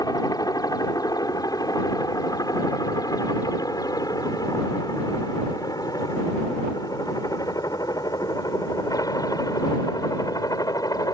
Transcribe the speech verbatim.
(no speech)